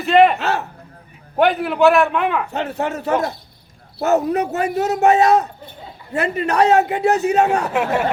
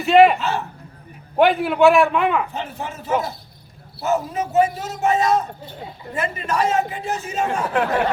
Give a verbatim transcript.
கோயிலுக்குள்ள போறாரு மாமா. சரி சரி சரி. இன்னும் கொஞ்சம் தூரம் போயா ரெண்டு நாயா கட்டி வச்சுக்கிறாங்க.